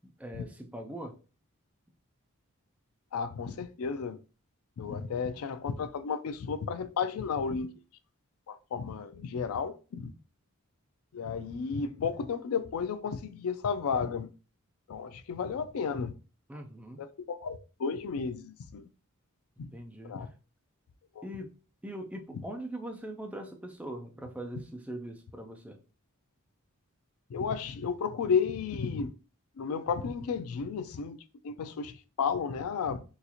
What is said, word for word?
é, se pagou? Ah, com certeza. Eu até tinha contratado uma pessoa para repaginar o LinkedIn de uma forma geral. E aí, pouco tempo depois, eu consegui essa vaga. Então, acho que valeu a pena. Uhum. Deve ter dois meses, assim. Entendi. Pra... E, e, e onde que você encontrou essa pessoa para fazer esse serviço para você? Eu, ach... eu procurei no meu próprio LinkedIn, assim, tipo, tem pessoas que falam, né? Ah,